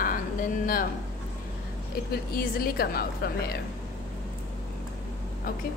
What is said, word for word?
and then um, it will easily come out from here. Okay.